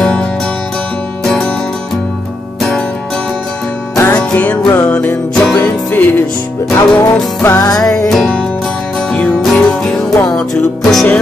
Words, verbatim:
I can run and jump and fish, but I won't fight you if you want to push and